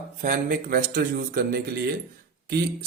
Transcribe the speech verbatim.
fan में capacitor use करने के लिए कि